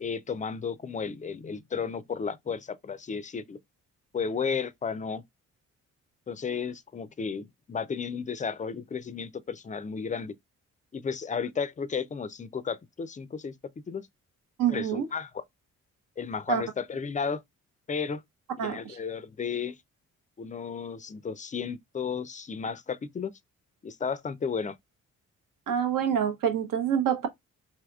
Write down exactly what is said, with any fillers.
eh, tomando como el, el, el trono por la fuerza, por así decirlo. Fue huérfano, entonces como que va teniendo un desarrollo, un crecimiento personal muy grande. Y pues ahorita creo que hay como cinco capítulos, cinco o seis capítulos, pero es un Ujú. manhwa. El manhwa no Ah, está terminado, pero tiene ah, alrededor de unos doscientos y más capítulos y está bastante bueno. ah, bueno, pero entonces va